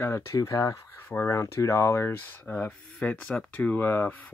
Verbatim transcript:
got a two pack for around two dollars. Uh, fits up to uh,